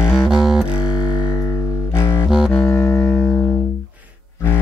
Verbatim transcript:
(no speech)